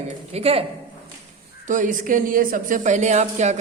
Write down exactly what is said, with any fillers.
ठीक है। तो इसके लिए सबसे पहले आप क्या